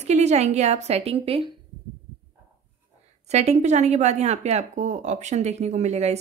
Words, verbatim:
इसके लिए जाएंगे आप सेटिंग पे। सेटिंग पे जाने के बाद यहाँ पे आपको ऑप्शन देखने को मिलेगा